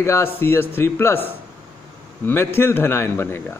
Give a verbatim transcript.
C H three plus methyl धनायन बनेगा।